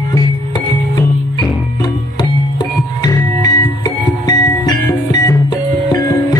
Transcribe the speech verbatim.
(no speech)